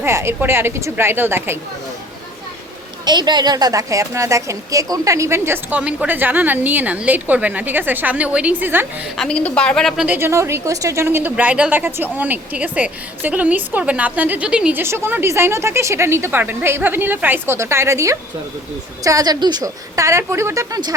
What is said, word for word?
হ্যাঁ এরপরে আরও কিছু ব্রাইডাল দেখাই। এই ব্রাইডালটা দেখাই, আপনারা দেখেন কে কোনটা নেবেন জাস্ট কমেন্ট করে জানান আর নিয়ে নেন, লেট করবেন না, ঠিক আছে? সামনে ওয়েডিং সিজন, আমি কিন্তু বারবার আপনাদের জন্য রিকোয়েস্টের জন্য কিন্তু ব্রাইডাল দেখাচ্ছি অনেক, ঠিক আছে? সেগুলো মিস করবেন না। আপনাদের যদি নিজস্ব কোনো ডিজাইনও থাকে সেটা নিতে পারবেন। ভাই এইভাবে নিলে প্রাইস কত টায়রা দিয়ে? চার হাজার দুইশো। টায়রার পরিবর্তে আপনার